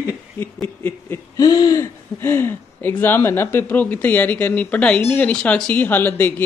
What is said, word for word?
Exam है ना, पेपरों की तैयारी करनी, पढ़ाई नहीं करनी। साक्षी की हालत देखिए।